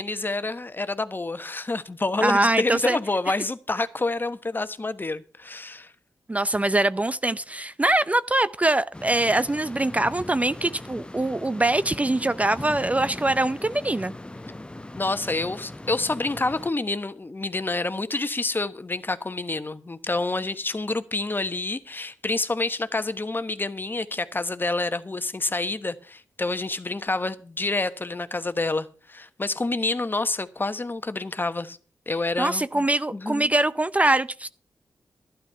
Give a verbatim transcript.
tênis era, era da boa. A bola de Ah, então tênis era você. boa, mas o taco era um pedaço de madeira. Nossa, mas era bons tempos. Na, na tua época, é, as meninas brincavam também, porque, tipo, o, o bet que a gente jogava, eu acho que eu era a única menina. Nossa, eu, eu só brincava com menino, menina, era muito difícil eu brincar com menino. Então a gente tinha um grupinho ali, principalmente na casa de uma amiga minha, que a casa dela era rua sem saída, então a gente brincava direto ali na casa dela. Mas com menino, nossa, eu quase nunca brincava. Eu era. Nossa, e comigo, comigo era o contrário. Tipo,